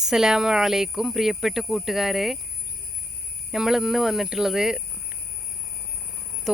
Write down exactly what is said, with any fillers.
അസ്സലാമു അലൈക്കും പ്രിയപ്പെട്ട കൂട്ടുകാരെ, നമ്മൾ ഇന്ന് വന്നിട്ടുള്ളത്